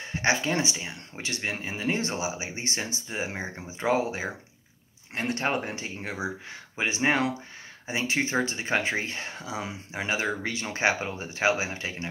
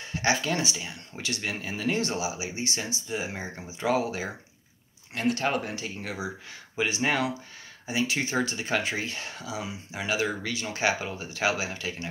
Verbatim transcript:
Afghanistan, which has been in the news a lot lately since the American withdrawal there, and the Taliban taking over what is now, I think, two-thirds of the country, um, or another regional capital that the Taliban have taken over.